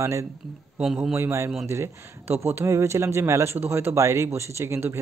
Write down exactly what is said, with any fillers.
মানে ব্রহ্মময়ী মায়ের মন্দিরে। তো প্রথমে ভেবেছিলাম যে মেলা শুধু হয়তো বাইরেই বসেছে, কিন্তু